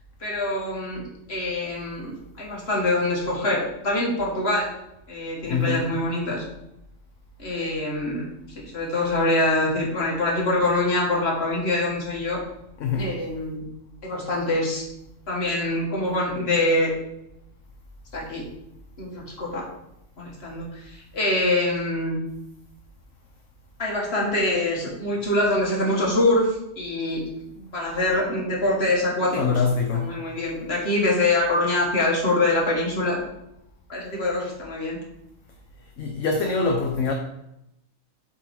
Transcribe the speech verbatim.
pero eh, hay bastante donde escoger. También Portugal eh, tiene playas Ujú. muy bonitas. Eh, sí, sobre todo sabría decir, bueno, y por aquí por Coruña, por la provincia de donde soy yo, eh, hay bastantes también como con- de... Está aquí, una mascota molestando. Eh, hay bastantes muy chulas donde se hace mucho surf y para hacer deportes acuáticos está Fantástico. muy, muy bien. De aquí, desde La Coruña hacia el sur de la península, para ese tipo de cosas está muy bien. ¿Y, y has tenido la oportunidad